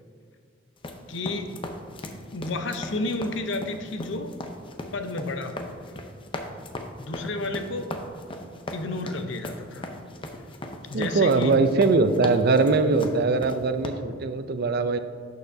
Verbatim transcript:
कि वहाँ सुनी उनकी जाती थी जो पद में बड़ा हो, दूसरे वाले को इग्नोर कर दिया जाता था। जैसे तो वैसे भी होता है, घर में भी होता है। अगर आप घर में छोटे हो तो बड़ा भाई